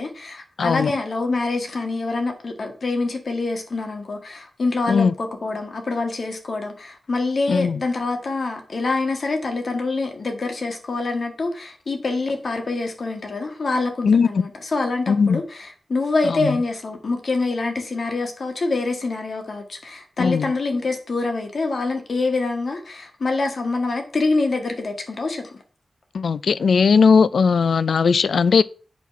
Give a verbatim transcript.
అలాగే అవును. Love marriage కానీ ఎవరైనా ఆహ్, ప్రేమించి పెళ్లి చేసుకున్నారనుకో, ఇంట్లో వాళ్ళు హ్మ్. ఒప్పుకోకపోవడం, అప్పుడు వాళ్ళు చేసుకోవడం, మళ్ళీ హ్మ్. దాని తర్వాత ఎలా అయినా సరే తల్లిదండ్రుల్ని దగ్గర చేసుకోవాలన్నట్టు ఈ పెళ్లి పారిపోయి చేసుకొని ఉంటారు కదా! హ్మ్. వాళ్ళకుంటుందనమాట. సో, హ్మ్. అలాంటప్పుడు నువ్వైతే అవును. ఏం చేస్తావు? ముఖ్యంగా ఇలాంటి సినారియోస్ కావచ్చు, వేరే సినారియో కావచ్చు. హ్మ్. తల్లిదండ్రులు ఇన్‌కేస్ దూరమైతే వాళ్ళని ఏ విధంగా మళ్ళీ ఆ సంబంధం అనేది తిరిగి నీ దగ్గరికి తెచ్చుకుంటావో చెప్పు? ఓకే. నేను ఆహ్, నా విష అంటే